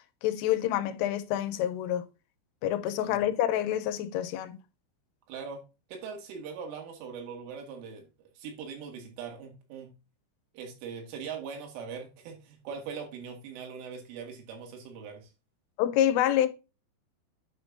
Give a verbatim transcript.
que sí últimamente había estado inseguro, pero pues ojalá y se arregle esa situación. Claro. ¿Qué tal si luego hablamos sobre los lugares donde sí pudimos visitar? Un, un- este, sería bueno saber qué- cuál fue la opinión final una vez que ya visitamos esos lugares. Ok, vale.